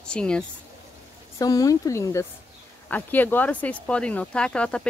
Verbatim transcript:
tinhas. São muito lindas. Aqui agora vocês podem notar que ela tá pegando